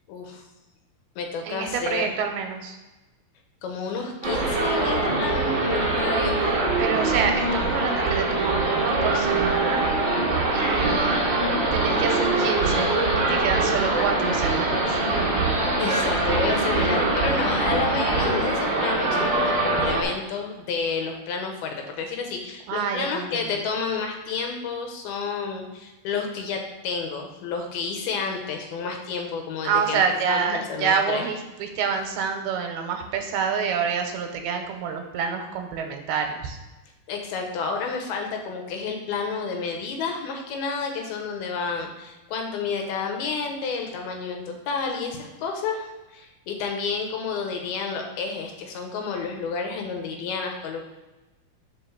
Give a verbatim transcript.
Uf, me toca en este proyecto hacer al menos. como unos quince literal, creo yo. Pero, o sea, estamos hablando que te tomaba uno por semana y tenés que hacer quince y te quedan solo cuatro semanas. Exacto, voy a acelerar. Pero no, a la mayoría de esos planos son como complementos de los planos fuertes. Por decir así, los Ah, planos ya. que te toman más tiempo son los que ya tengo, los que hice antes, con más tiempo, como desde Ah, o que sea, empezamos el ya, ya vos semestre. fuiste avanzando en lo más pesado y ahora ya solo te quedan como los planos complementarios. Exacto, ahora me falta como que es el plano de medidas más que nada, que son donde van cuánto mide cada ambiente, el tamaño en total y esas cosas. Y también como donde irían los ejes, que son como los lugares en donde irían las columnas.